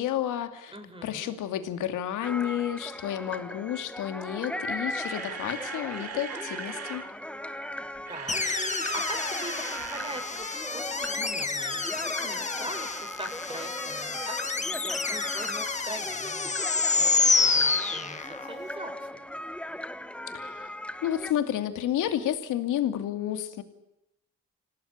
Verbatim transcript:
тело, Мгм. прощупывать грани, что я могу, что нет, и чередовать э, виды активности. Так. А как тебе это помогает вот в повседневной жизни справиться со стрессом? Как поддерживать твое настроение? Может быть, это значит и социализацию? Ну вот смотри, например, если мне грустно,